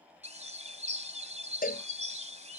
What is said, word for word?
(no speech)